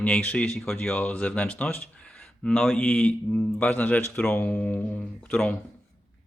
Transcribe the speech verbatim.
mniejszy, jeśli chodzi o zewnętrzność. No i ważna rzecz, którą, którą